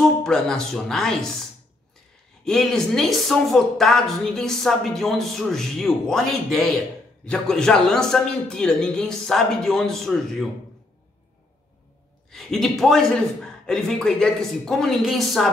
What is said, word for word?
supranacionais, eles nem são votados, ninguém sabe de onde surgiu. Olha a ideia, já, já lança a mentira, ninguém sabe de onde surgiu. E depois ele, ele vem com a ideia de que assim, como ninguém sabe